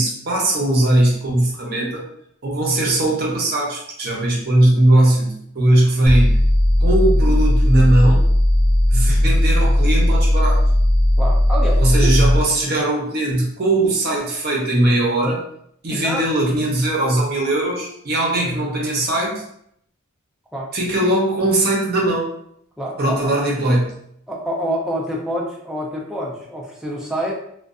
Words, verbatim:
se passam a usar isto como ferramenta ou vão ser só ultrapassados, porque já vejo planos de negócio de pessoas que vêm com o produto na mão vender ao cliente ao desbarato. Claro. Ou seja, já posso chegar ao cliente com o site feito em meia hora e vendê-lo a quinhentos euros ou mil euros e alguém que não tenha site, claro, fica logo com o site na mão, claro, pronto a dar de play. Ou, ou, ou, até podes, ou até podes oferecer o site